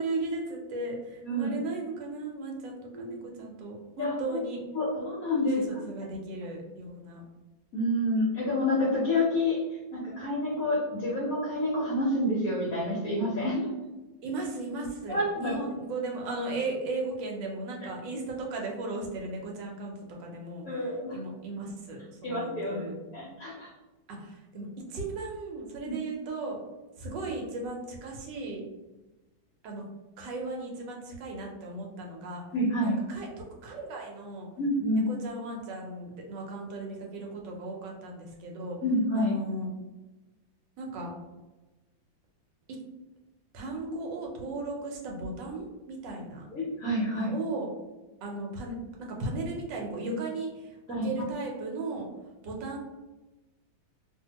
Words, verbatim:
そういう技術って生まれうん。ないのかな、ワンちゃんとか猫ちゃんといや、本当にほんと、そうなん意思ですよね。疎通ができるような。うん。え、でもなんか時々、なんか飼い猫、自分の飼い猫話すんですよみたいな人いません？いいます、います。日ます本語でも、あの、え英語圏でも、なんか、インスタとかでフォローしてる猫ちゃんアカウントとかでも、うん。今、います。そう言っいますよてる。ね。あ、でも一番、それで言うと、すごい一番近しい、あの、会話に一番近いなって思ったのが、はいはい。なんかかい、特海外のうんうん。猫ちゃんワンちゃんのアカウントで見かけることが多かったんですけど、うん、あはい。の、なんか、い単語を登録したボタンみたいなえ、はいはい。のを、あのパネ、なんかパネルみたいにこう床に置はいはい。けるタイプのボタン